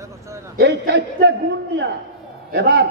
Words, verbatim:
এই চারটা গুণ নিয়ে এবার